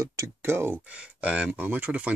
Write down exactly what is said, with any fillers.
good to go. Um, I might try to find